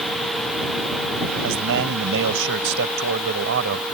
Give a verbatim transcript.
As the man in the mail shirt stepped toward little Otto,